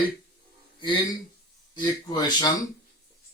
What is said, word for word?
in equation